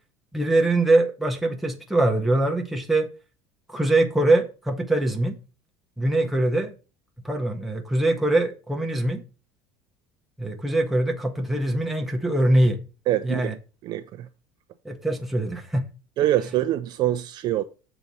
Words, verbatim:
Birilerinin de başka bir tespiti vardı. Diyorlardı ki işte Kuzey Kore kapitalizmin, Güney Kore'de pardon, e, Kuzey Kore komünizmin, e, Kuzey Kore'de kapitalizmin en kötü örneği. Evet, Güney, Yani Güney Kore. hep ters mi söyledim? Ya ya söyle son şey ol.